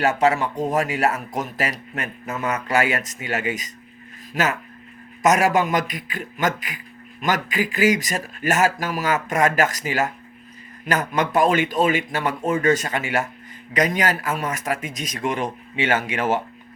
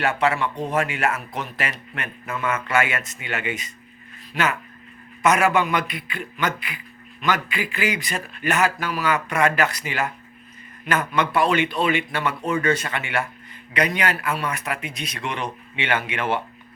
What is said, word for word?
para makuha nila ang contentment ng mga clients nila, guys. Na para bang mag mag mag-crave sa lahat ng mga products nila, na magpaulit-ulit na mag-order sa kanila. Ganyan ang mga strategy siguro nilang ginawa.